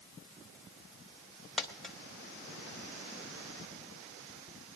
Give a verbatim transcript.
(no speech)